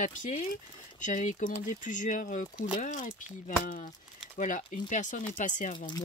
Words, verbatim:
papier. J'avais commandé plusieurs couleurs et puis ben voilà, une personne est passée avant moi.